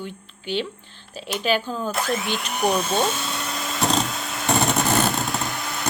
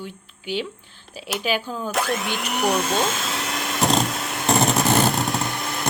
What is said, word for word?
Whip cream. তো এটা এখন হচ্ছে বিট করব।